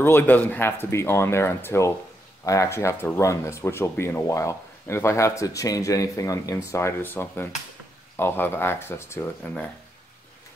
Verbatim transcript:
It really doesn't have to be on there until I actually have to run this, which will be in a while. And if I have to change anything on the inside or something, I'll have access to it in there.